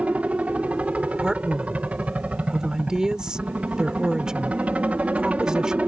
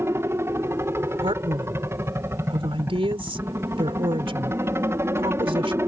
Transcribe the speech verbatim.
Art one. Of ideas, their origin, composition,